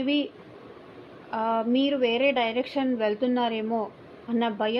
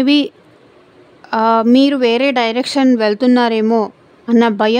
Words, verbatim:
maybe మీరు వేరే direction వెళ్తున్నారేమో అన్న భయం